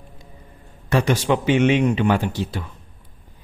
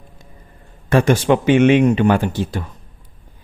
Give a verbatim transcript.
Dados pepiling dhumateng kita.